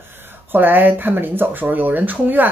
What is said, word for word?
后来他们临走的时候，有人冲院